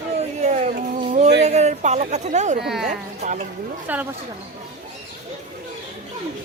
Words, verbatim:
পালক আছে না ওরকম পালক গুলো চলো বসে চলো